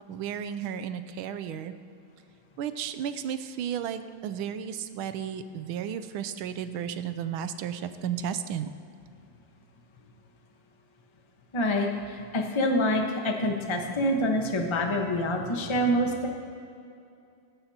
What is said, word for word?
wearing her in a carrier, which makes me feel like a very sweaty, very frustrated version of a MasterChef contestant. Right. I feel like a contestant on a survival reality show most